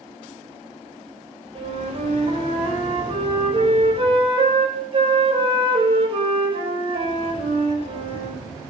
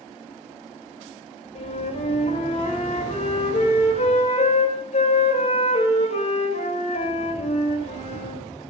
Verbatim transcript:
(no speech)